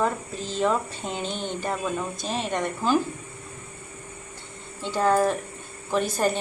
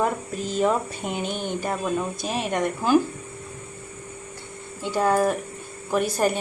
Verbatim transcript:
और प्रिय फेणी इटा बनाऊे इटा देखुन इटा कर सारे